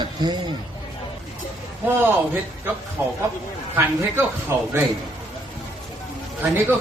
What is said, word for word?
แท้พ่อเฮ็ดกับเขาครับขันเฮ็ดก็เขาได้อันนี้ก็